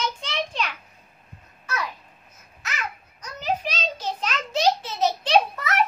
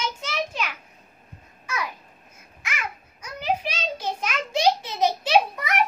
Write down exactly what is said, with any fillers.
Etcetera. और आप अपने फ्रेंड के साथ देखते देखते बहुत